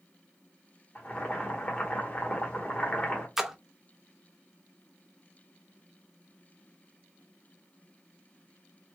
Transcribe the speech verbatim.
(no speech)